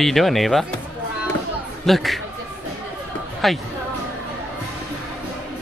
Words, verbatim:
What are you doing, Ava? Look. Hi.